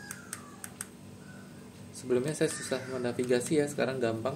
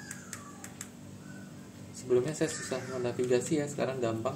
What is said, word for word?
Sebelumnya saya susah menavigasi ya, sekarang gampang.